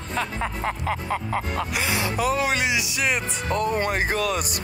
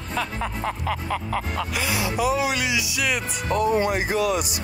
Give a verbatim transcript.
Holy shit! Oh my god!